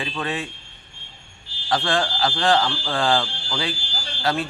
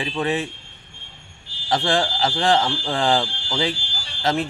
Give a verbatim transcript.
এরপরে আচ্ছা আচ্ছা অনেক আমি